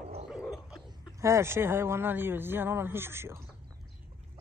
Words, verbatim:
Her şey hayvanlar yiyor. Ziyan olan hiçbir şey yok.